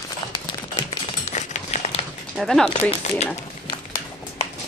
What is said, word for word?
No, they're not treats, Tina.